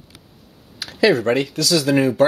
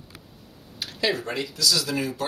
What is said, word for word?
Hey everybody, this is the new Bart